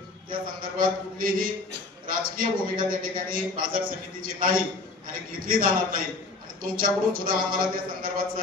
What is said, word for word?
त्या संदर्भात कुठलीही राजकीय भूमिका त्या ठिकाणी बाजार समितीची नाही आणि घेतली जाणार नाही आणि तुमच्याकडून सुद्धा आम्हाला त्या संदर्भात